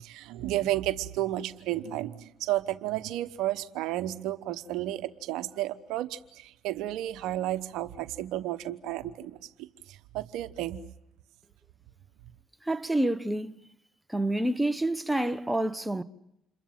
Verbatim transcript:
giving kids too much screen time. So technology forced parents to constantly adjust their approach. It really highlights how flexible modern parenting must be. What do you think? Absolutely. Communication style also.